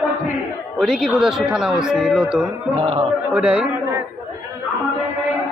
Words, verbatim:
ওইটাই কি গুদাসু থানা ওসি নতুন ওইটাই